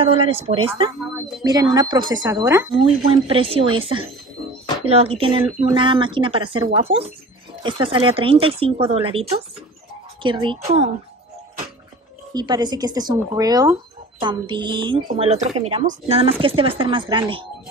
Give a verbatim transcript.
dólares por esta. Miren, una procesadora. Muy buen precio esa. Y luego aquí tienen una máquina para hacer waffles. Esta sale a treinta y cinco dolaritos. ¡Qué rico! Y parece que este es un grill también, como el otro que miramos. Nada más que este va a estar más grande.